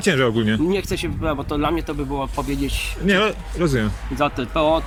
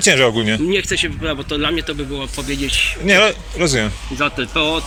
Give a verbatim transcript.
Ciężar ogólnie. Nie chcę się, bo to dla mnie to by było powiedzieć... Nie, rozumiem. Za to, to